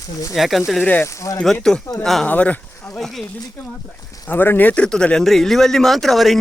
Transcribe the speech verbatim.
ಯಾಕಂತ ಹೇಳಿದ್ರೆ ಇವತ್ತು ಹಾಂ ಅವರ ಅವರ ನೇತೃತ್ವದಲ್ಲಿ ಅಂದರೆ ಇಳಿವಲ್ಲಿ ಮಾತ್ರ ಅವರ